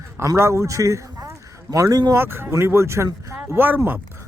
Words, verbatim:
আমরা বলছি morning walk, উনি বলছেন ওয়ার্ম আপ।